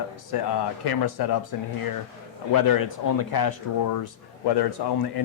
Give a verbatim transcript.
uh, camera setups in here, whether it's on the cash drawers, whether it's on the